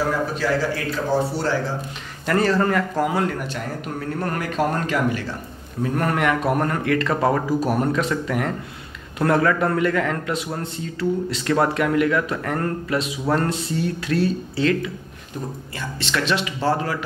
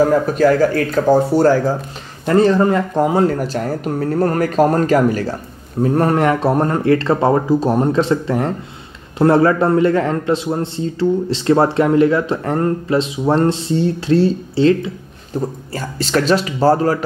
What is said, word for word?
में आपका क्या आएगा, एट का पावर फोर आएगा। यानी अगर हम यहाँ कॉमन लेना चाहें तो मिनिमम हमें कॉमन क्या मिलेगा, मिनिमम हमें यहाँ कॉमन हम एट का पावर टू कॉमन कर सकते हैं तो हमें अगला टर्म मिलेगा N plus one C to. इसके बाद क्या मिलेगा, तो एन प्लस वन सी थ्री एट। देखो यहाँ इसका जस्ट बाद वाला